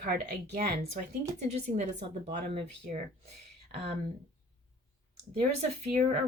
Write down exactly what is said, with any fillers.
card again. So I think it's interesting that it's on the bottom of here. Um, there is a fear